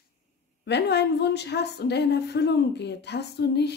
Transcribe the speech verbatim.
Wenn du einen Wunsch hast und der in Erfüllung geht, hast du nicht